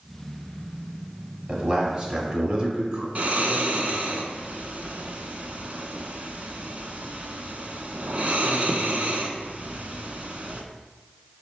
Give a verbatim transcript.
At last, after another good cry.